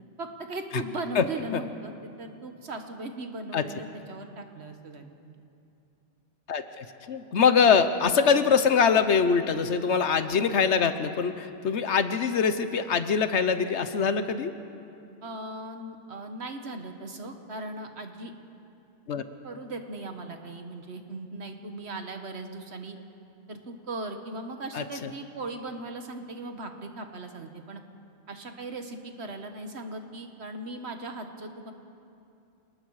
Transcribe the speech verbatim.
फक्त काही तूप बनवलेलं नव्हतं. ते तर तूप सासूबाईंनी अच्छा. बनवलेलं त्याच्यावर टाकलं असं झालं. अच्छा, अच्छा. मग अ, असं कधी प्रसंग आला का उलटा जसं तुम्हाला आजीने खायला घातलं, पण तुम्ही आजीचीच रेसिपी आजीला खायला दिली असं झालं कधी? अ, अ, नाही झालं तसं कारण आजी बरं. करू देत नाही आम्हाला काही म्हणजे नाही तुम्ही आलाय बऱ्याच दिवसांनी, तर तू कर किंवा मग अशी अच्छा. काहीतरी पोळी बनवायला सांगते किंवा भाकरी थापायला सांगते. पण अशा काही रेसिपी करायला नाही सांगत ती, कारण मी माझ्या हातचं तुम्हा